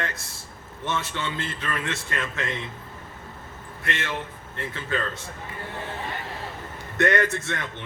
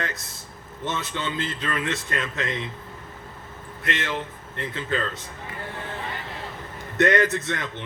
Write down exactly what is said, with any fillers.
attacks launched on me during this campaign pale in comparison. Dad's example.